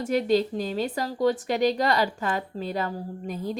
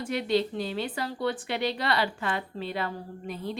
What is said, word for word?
मुझे देखने में संकोच करेगा, अर्थात मेरा मुंह नहीं